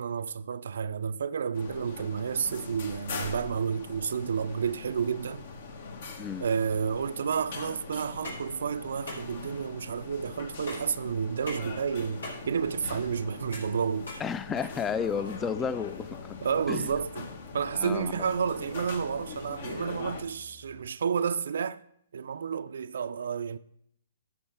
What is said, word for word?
انا افتكرت حاجه، انا فاكر قبل كده لما كان معايا السيف ال- بعد ما عملت وصلت الابجريد حلو جدا. امم. آه قلت بقى خلاص بقى هدخل فايت واخد الدنيا ومش عارف ايه، دخلت فايت حاسس ان الدمج بتاعي كده بتف عليه، مش ب- مش بضربه. ايوه بتزغزغه. اه بالظبط. فانا حسيت ان في اه. حاجه غلط، يا اما انا ما بعرفش العب، يا اما انا ما عملتش، مش هو ده السلاح اللي معمول له ابجريد. اه آه، يعني